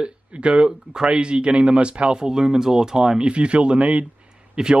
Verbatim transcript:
go crazy getting the most powerful lumens all the time. If you feel the need, if you're